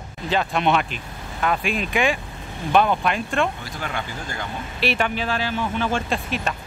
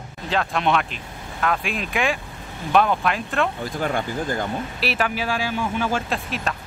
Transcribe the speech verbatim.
Ya estamos aquí. Así que vamos para adentro. ¿Has visto qué rápido llegamos? Y también daremos una vueltecita.